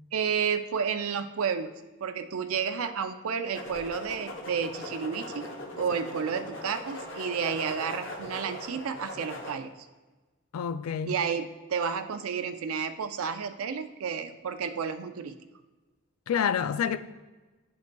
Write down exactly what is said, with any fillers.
Eh, fue en los pueblos, porque tú llegas a, a un pueblo, el pueblo de, de Chichirivichi o el pueblo de Tucajes, y de ahí agarras una lanchita hacia Los Cayos. Ok. Y ahí te vas a conseguir infinidad de posadas y hoteles, que, porque el pueblo es muy turístico. Claro, o sea que